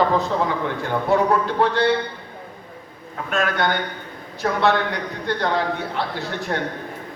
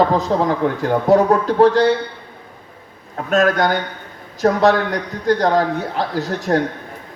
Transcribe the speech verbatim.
প্রস্তাবনা করেছিলাম। পরবর্তী পর্যায়ে আপনারা জানেন চেম্বারের নেতৃত্বে যারা এসেছেন